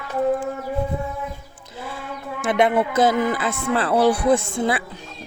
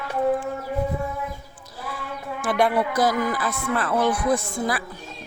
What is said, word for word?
ngadangukeun Asmaul Husna.